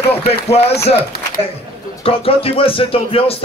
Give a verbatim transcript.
Porbecoise. Quand, quand il voit cette ambiance,